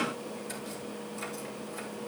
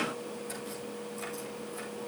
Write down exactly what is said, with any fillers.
(no speech)